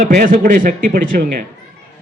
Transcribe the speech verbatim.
பேசக்கூடிய சக்தி படிச்சவங்க.